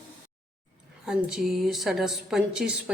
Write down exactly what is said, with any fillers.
ਹਾਂਜੀ, ਸਾਡਾ ਸਪੰਚੀ